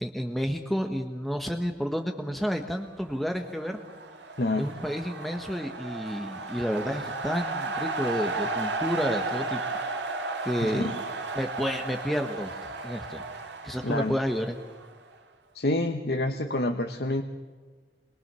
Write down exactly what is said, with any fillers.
en, en México y no sé ni por dónde comenzar. Hay tantos lugares que ver. Es un Claro. país inmenso y, y- y la verdad es tan rico de, de cultura de todo tipo que Sí, me, pue- me pierdo en esto. Quizás tú me puedas claro. ayudar en... Sí, llegaste con la persona